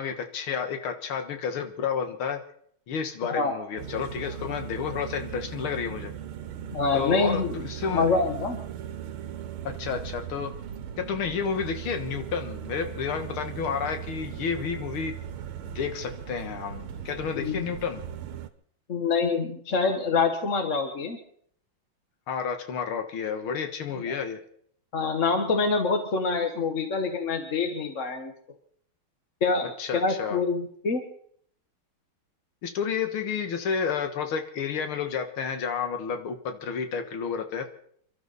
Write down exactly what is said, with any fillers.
एक अच्छे एक अच्छा आदमी कैसे बुरा बनता है, ये इस बारे में हाँ मूवी है। चलो ठीक है, इसको मैं देखूंगा, थोड़ा सा इंटरेस्टिंग लग रही है मुझे। हाँ, तो नहीं और तो इससे मजा आएगा। अच्छा अच्छा, तो क्या तुमने ये मूवी देखी है न्यूटन? मेरे दिमाग में पता नहीं क्यों आ रहा है कि ये भी मूवी देख सकते हैं हम। क्या तुमने देखी है न्यूटन? नहीं, शायद राजकुमार राव की है। हाँ, राजकुमार राव की है, बड़ी अच्छी मूवी है ये। हाँ, नाम तो मैंने बहुत सुना है इस मूवी का, लेकिन मैं देख नहीं पाया इसको। क्या अच्छा क्या अच्छा, स्टोरी थी? स्टोरी ये थी कि जैसे अ, थोड़ा सा एक एरिया में लोग जाते हैं जहाँ मतलब उपद्रवी टाइप के लोग रहते हैं।